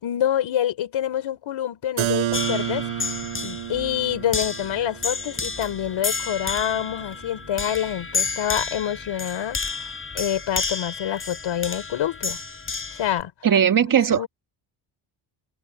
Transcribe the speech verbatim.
No, y, el, y tenemos un columpio, no sé si te acuerdas, y donde se toman las fotos y también lo decoramos así, entonces la gente estaba emocionada eh, para tomarse la foto ahí en el columpio. O sea, Créeme que eso,